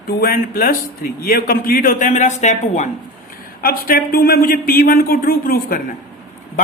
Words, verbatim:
To N plus three. ये complete होता है मेरा स्टेप वन। अब स्टेप टू में मुझे पी वन को ट्रू प्रूफ करना है।